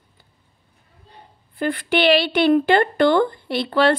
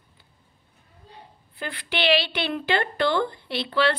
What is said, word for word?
fifty-eight into two equals